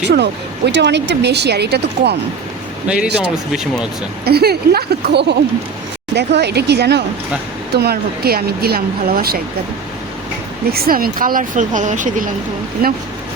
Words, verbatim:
শোনো ওইটা অনেকটা বেশি আর এটা তো কম। না এটাই তো আমার কাছে বেশি মনে হচ্ছে। না কম। দেখো এটা কি জানো, তোমারকে আমি দিলাম ভালোবাসা একটা, দেখছো আমি কালারফুল ভালোবাসা দিলাম তোমাকে। না